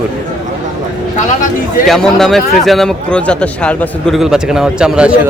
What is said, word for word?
কেমন দামে ফ্রিজিয়ান নামক ক্রস জাতের ষাঁড় বাছুর গরুগুলো বাচ্চা কেনা হচ্ছে আমরা